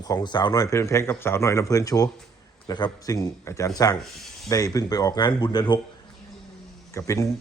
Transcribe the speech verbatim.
ของสาวน้อยเพลินแพงกับสาวน้อยลำเพลินโชว์นะครับซึ่งอาจารย์สร้างได้เพิ่งไปออกงานบุญเดือนหกก็เป็น